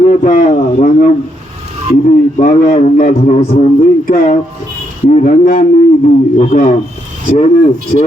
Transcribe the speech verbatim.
రంగం ఇది బాగా ఉండాల్సిన అవసరం ఉంది. ఇంకా ఈ రంగాన్ని ఇది ఒక చేనే